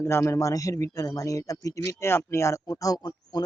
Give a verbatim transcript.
গ্রামের মানুষের ভিতরে মানে এটা পৃথিবীতে আপনি আর কোথাও কোনো